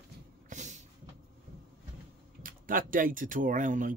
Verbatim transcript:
That day tutorial,